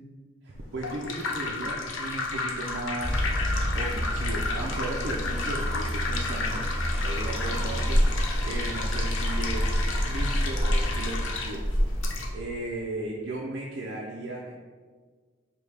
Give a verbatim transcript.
Pues yo creo que sería un poquito más ofensivo, aunque ahora que pienso, porque pensando, eh, no sé si es mucho o si es ofensivo. Eh, yo me quedaría